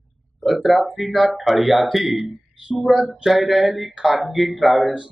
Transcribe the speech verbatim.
ગત રાત્રિના ઠળિયાથી સુરત જઈ રહેલી ખાનગી ટ્રાવેલ્સ